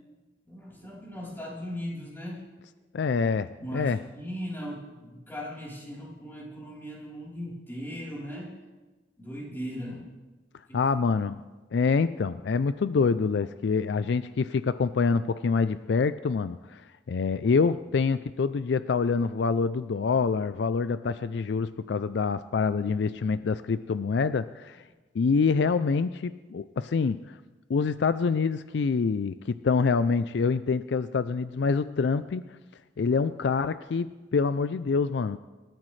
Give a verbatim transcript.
Trump não, Estados Unidos, né? É, Uma é. China, o cara mexendo com a economia no mundo inteiro, né? Doideira. Fiquei- Ah, mano. É, então. É muito doido, Les, que a gente que fica acompanhando um pouquinho mais de perto, mano. É, eu tenho que todo dia estar olhando o valor do dólar, valor da taxa de juros por causa das paradas de investimento das criptomoedas. E realmente, assim, os Estados Unidos que que estão realmente, eu entendo que é os Estados Unidos, mas o Trump, ele é um cara que, pelo amor de Deus, mano.